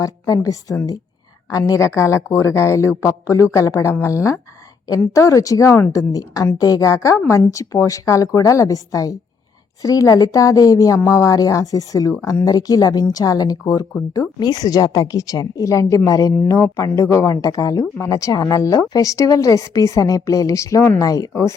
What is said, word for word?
Worth అనిపిస్తుంది. అన్ని రకాల కూరగాయలు పప్పులు కలపడం వలన ఎంతో రుచిగా ఉంటుంది. అంతేగాక మంచి పోషకాలు కూడా లభిస్తాయి. శ్రీ లలితాదేవి అమ్మవారి ఆశీస్సులు అందరికీ లభించాలని కోరుకుంటూ మీ సుజాత కిచెన్. ఇలాంటి మరెన్నో పండుగ వంటకాలు మన ఛానల్లో ఫెస్టివల్ రెసిపీస్ అనే ప్లేలిస్ట్ లో ఉన్నాయి.